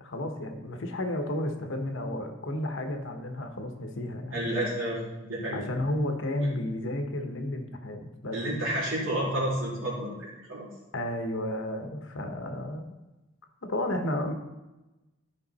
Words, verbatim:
خلاص يعني مفيش حاجة يعتبر استفاد منها، هو كل حاجة اتعلمها خلاص نسيها يعني. للأسف دي حقيقة. عشان هو كان بيذاكر للامتحان اللي بس. انت حشيته اه خلاص اتفضل يعني خلاص. ايوه. ف طبعا احنا